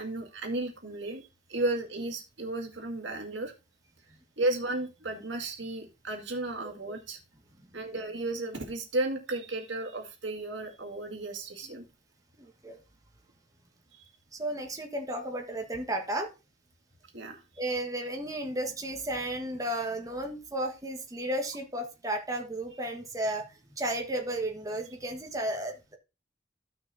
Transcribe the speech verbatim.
Anu, Anil Kumble. He was he's, he was from Bangalore. He has won Padma Shri Arjuna Awards, and uh, he was a Wisden Cricketer of the Year award he has received. Okay. So next we can talk about Ratan Tata, Yeah. a revenue industries and uh, known for his leadership of Tata Group and uh, charitable windows. We can see cha-